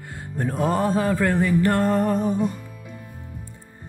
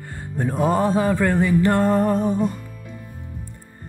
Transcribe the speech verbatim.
when all I really know